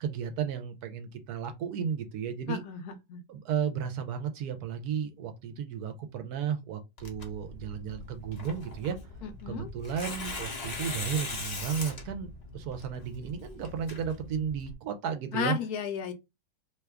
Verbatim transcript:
kegiatan yang pengen kita lakuin gitu ya. Jadi, Heeh heeh. eee, berasa banget sih apalagi waktu itu juga aku pernah waktu jalan-jalan ke gunung gitu ya, Mhm. kebetulan waktu itu udaranya lagi dingin banget, kan suasana dingin ini kan nggak pernah kita dapetin di kota gitu Ah, ya. iya iya.